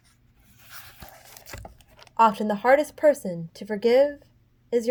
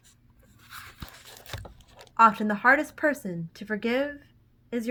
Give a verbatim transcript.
Often the hardest person to forgive